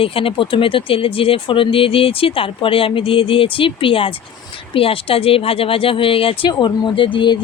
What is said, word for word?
এখানে প্রথমে তো তেলে জিরে ফোড়ন দিয়ে দিয়েছি, তারপরে আমি দিয়ে দিয়েছি পেঁয়াজ। পেঁয়াজটা যেই ভাজা ভাজা হয়ে গেছে ওর মধ্যে দিয়ে